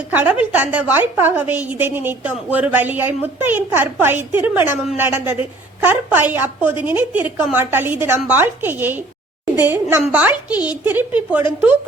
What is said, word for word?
கடவுள் தந்த வாய்ப்பாகவே இதை நினைத்தோம். ஒரு வழியாய் முத்தையின் கற்பாய் திருமணமும் நடந்தது. கற்பாய் அப்போது நினைத்திருக்க மாட்டாள், இது நம் வாழ்க்கையே இது நம் வாழ்க்கையை திருப்பி போடும் தூக்கு